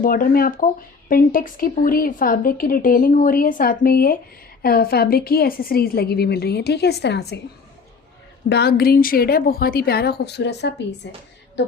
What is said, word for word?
Border में आपको Pintex की पूरी फैब्रिक की डिटेलिंग हो रही है, साथ में ये फैब्रिक की एसेसरीज लगी हुई मिल रही है। ठीक है, इस तरह से डार्क ग्रीन शेड है, बहुत ही प्यारा खूबसूरत सा पीस है।